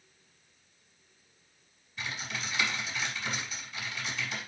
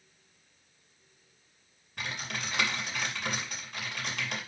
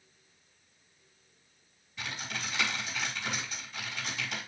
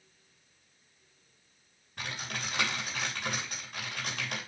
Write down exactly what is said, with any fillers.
(no speech)